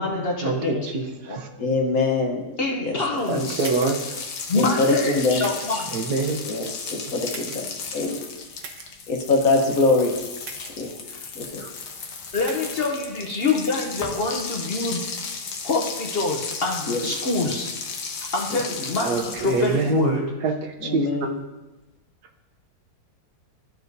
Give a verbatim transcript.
That shall take Jesus. Amen. In power. Yes, thank you, Lord. It's for the kingdom. Amen. Yes, it's for the kingdom. Amen. It's for God's glory. Yes. Let me tell you this. You guys are going to build hospitals and yes. schools. I'm telling you, my prophetic word.